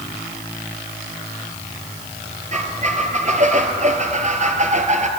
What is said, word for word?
(no speech)